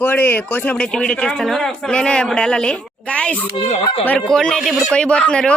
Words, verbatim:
కోడి కోసినప్పుడు అయితే వీడియో చేస్తాను. నేనే ఇప్పుడు వెళ్ళాలి గాయ్స్. మరి కోడిని అయితే ఇప్పుడు కొయ్యబోతున్నారు.